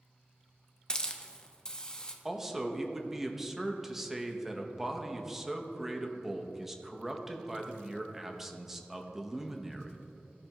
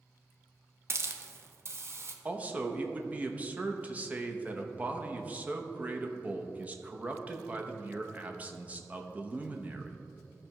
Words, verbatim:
Also, it would be absurd to say that a body of so great a bulk is corrupted by the mere absence of the luminary.